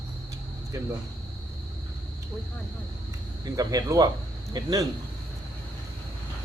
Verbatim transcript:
กินบ่อุ้ยห่อนห่อนกินกับเห็ดลวกเห็ดนึ่ง